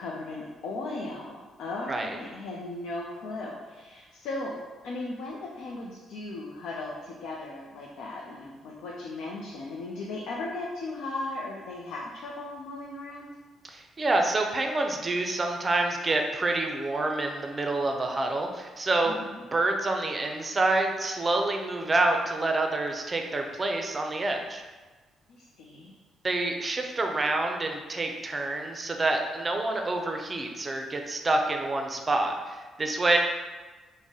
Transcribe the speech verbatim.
covered in oil. Right. Okay, I had no clue. So, I mean, when the penguins do huddle together like that, and like what you mentioned, I mean, do they ever get too hot or they have trouble moving around? Yeah, so penguins do sometimes get pretty warm in the middle of a huddle. So Hmm. birds on the inside slowly move out to let others take their place on the edge. I see. They shift around and take turns so that no one overheats or gets stuck in one spot. This way,